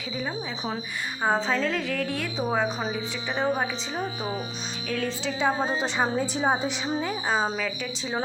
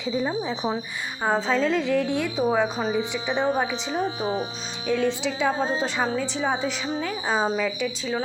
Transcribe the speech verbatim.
রেখে দিলাম। এখন ফাইনালি রেডি। তো এখন লিপস্টিকটা দেওয়া বাকি ছিল, তো এই লিপস্টিকটা আপাতত সামনে ছিল, হাতের সামনে, ম্যাটের ছিল না।